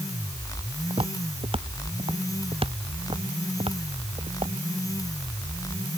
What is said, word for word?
(no speech)